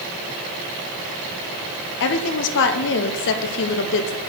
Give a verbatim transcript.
Everything was bought new except a few little bits